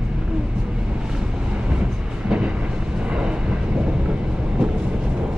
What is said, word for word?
(no speech)